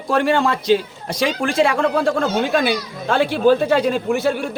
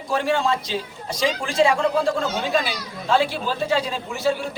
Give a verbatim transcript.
কর্মীরা মারছে, সেই পুলিশের এখনো পর্যন্ত কোনো ভূমিকা নেই, তাহলে কি বলতে চাইছেন এই পুলিশের বিরুদ্ধে